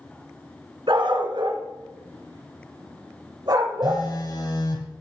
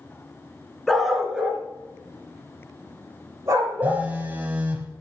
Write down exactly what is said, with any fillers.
(no speech)